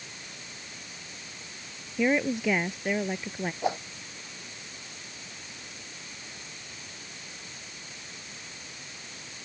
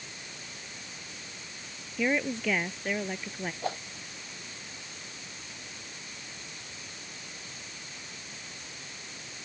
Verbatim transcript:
Here it was gas, there electric light.